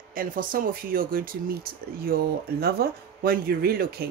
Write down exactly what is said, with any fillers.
And for some of you, you're going to meet your lover when you relocate.